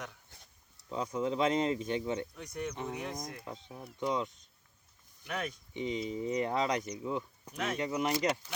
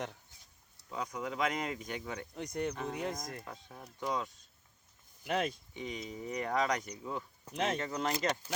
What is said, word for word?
পাঁচ হাজার বাড়ি মেরে দিছে একবারে পাঁচ দশ নাই এ আড়াইছে গো নাই গো নাই